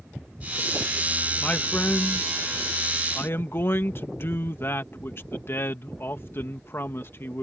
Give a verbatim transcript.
My friend, I am going to do that which the dead often promised he would